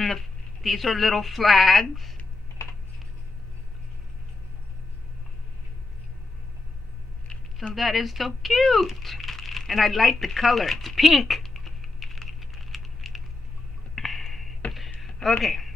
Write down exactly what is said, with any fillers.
The, these are little flags. So that is so cute. And I like the color. It's pink. Okay.